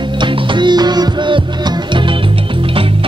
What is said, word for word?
(no speech)